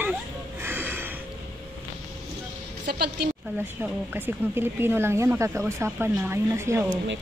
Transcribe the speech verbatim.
Sa pagtim... Pala siya, oh. Kasi kung Pilipino lang yan, makakausapan na. Ayun na siya, oh.